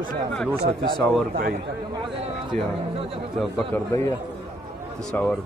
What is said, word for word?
فلوسها تسعة وأربعين. اختيار اختيار الذكر دي تسعة وأربعين.